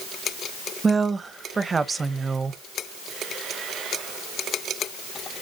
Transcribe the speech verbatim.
Well, perhaps I know.